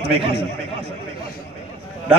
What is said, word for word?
वेगळी